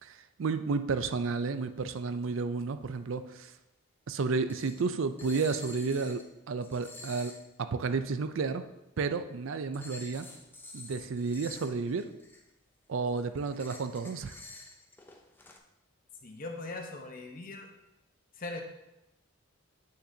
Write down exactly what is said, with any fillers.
Muy, muy personal, ¿eh? Muy personal, muy de uno. Por ejemplo, sobre, si tú so- pudieras sobrevivir al, al apa- al apocalipsis nuclear, pero nadie más lo haría, ¿decidirías sobrevivir? ¿O de plano te vas con todos? Si yo pudiera sobrevivir, ser